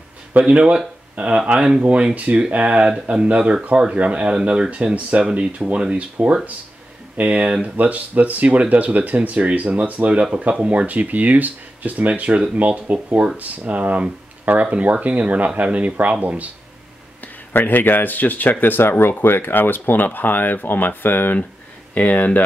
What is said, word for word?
But you know what? Uh, I'm going to add another card here. I'm going to add another ten seventy to one of these ports, and let's let's see what it does with a ten series, and let's load up a couple more G P Us just to make sure that multiple ports um, are up and working and we're not having any problems. Alright, hey guys, just check this out real quick. I was pulling up Hive on my phone, and uh,